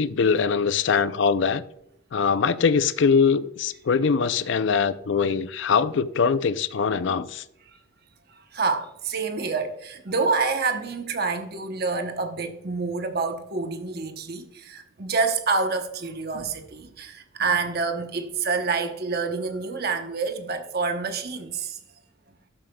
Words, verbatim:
build and understand all that. Uh, my tech skill is pretty much in that knowing how to turn things on and off. Ha, same here. Though I have been trying to learn a bit more about coding lately, just out of curiosity. And um, it's uh, like learning a new language, but for machines.